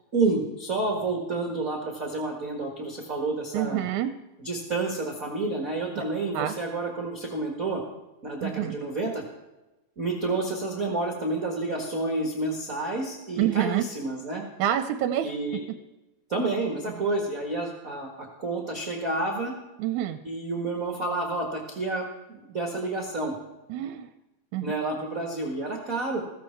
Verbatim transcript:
Um, só voltando lá para fazer um adendo ao que você falou dessa Uhum. distância da família, né? Eu também, você Ah. agora, quando você comentou, na década de Uhum. noventa, me trouxe essas memórias também das ligações mensais e Uhum. caríssimas, né? Ah, você também? E também, mesma coisa. E aí a, a, a conta chegava Uhum. e o meu irmão falava, ó, tá aqui a dessa ligação, né, Uhum. lá pro Brasil. E era caro.